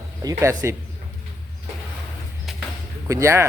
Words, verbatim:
อายุแปดสิบคุณย่า